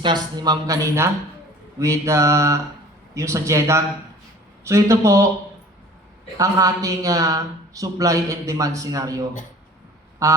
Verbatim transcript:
discuss ni Ma'am kanina with uh, yung sa JEDAG. So ito po ang ating uh, supply and demand scenario.